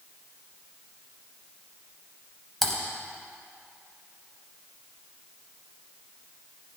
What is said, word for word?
(no speech)